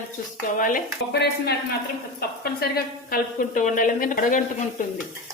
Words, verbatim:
చూసుకోవాలి. కొబ్బరి వేసినాక మాత్రం తప్పనిసరిగా కలుపుకుంటూ ఉండాలి, ఎందుకంటే అడగంటుకుంటుంది.